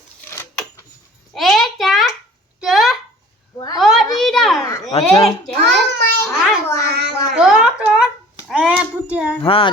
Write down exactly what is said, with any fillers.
एक चार च ओ डी दा अच्छा ओ तो ए पुत्या हां